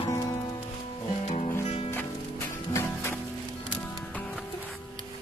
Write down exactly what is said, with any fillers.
(no speech)